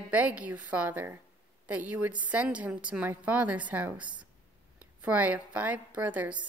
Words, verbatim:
I beg you, Father, that you would send him to my father's house, for I have five brothers,